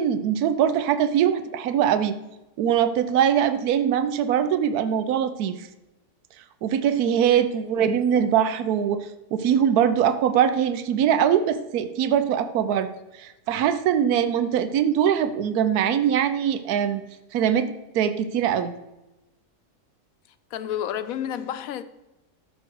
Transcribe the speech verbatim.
نشوف برضه حاجة فيهم هتبقى حلوة أوي، ولمّا بتطلعي بقى بتلاقي الممشى برضه بيبقى الموضوع لطيف، وفي كافيهات وقريبين من البحر و وفيهم برضه aqua park هي مش كبيرة أوي بس في برضه aqua park فحاسة إن المنطقتين دول هيبقوا مجمّعين يعني آمم، خدمات كتيرة أوي. كانوا بيبقوا قريبين من البحر